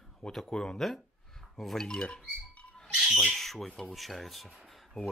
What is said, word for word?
Вот такой он, да? Вольер большой получается. Вот.